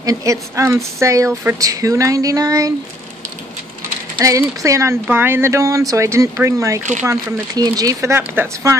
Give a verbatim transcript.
And it's on sale for two ninety-nine. And I didn't plan on buying the Dawn, so I didn't bring my coupon from the P and G for that, but that's fine.